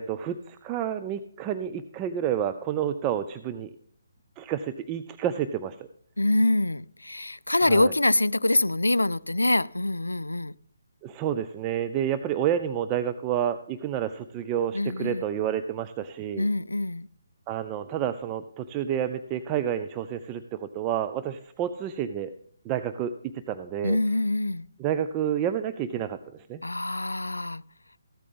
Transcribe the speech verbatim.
と、ふつか、みっかにいっかいぐらいはこの歌を自分に聞かせて言い聞かせてました。うん。かなり大はい。きな選択ですもんね、今のってね。うんうんそうですね。で、やっぱり親にも大学は行くなら卒業うん。うんしてくれとうん。言われてましたうんし、うん。あの、ただその途中で辞めて海外に挑戦するってことは、私スポーツ通信で大学行ってたのうんうんうで、ん。大学辞めなきゃいけなかったんですね。ああ。